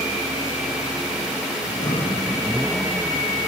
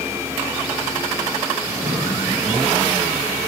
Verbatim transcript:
(no speech)